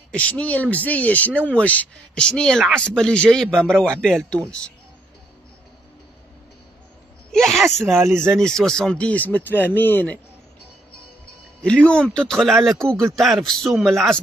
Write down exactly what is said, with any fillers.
شنو هي المزيه؟ شنو شنو هي العصبه اللي جايبها مروح بها لتونس؟ يحسنا لي زاني سبعين متفاهمين. اليوم تدخل على جوجل تعرف السوم العصبه